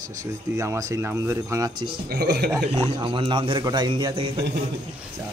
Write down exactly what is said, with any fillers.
তুই আমার সেই নাম ধরে ভাঙাচ্ছিস, আমার নাম ধরে গোটা ইন্ডিয়া থেকে